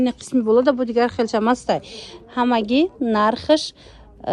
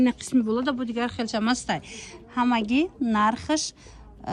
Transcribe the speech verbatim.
این قسمی بالا دا بودیگر خیلی ماسته. همگی نرخش